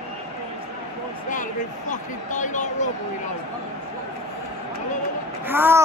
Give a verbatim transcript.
That would be fucking daylight robbery, though. How?